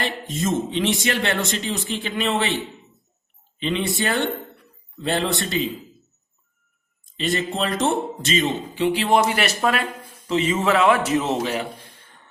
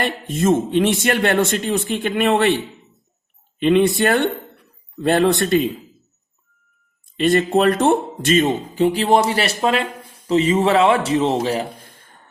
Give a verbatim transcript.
u, initial velocity उसकी कितनी हो गई, initial velocity is equal to zero, क्योंकि वो अभी रेस्ट पर है तो u बराबर जीरो हो गया।